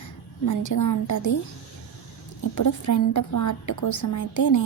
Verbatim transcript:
మంచిగా ఉంటుంది. ఇప్పుడు ఫ్రంట్ పార్ట్ కోసం అయితే నేను